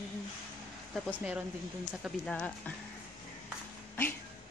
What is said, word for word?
Tapos meron din dun sa kabila. Ay,